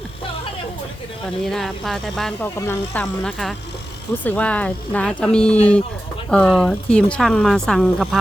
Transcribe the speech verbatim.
ตอนนี้นะป้าไทยบ้านก็กำลังตำนะคะรู้สึกว่านะจะมีเอ่อทีมช่างมาสั่งกะเพรา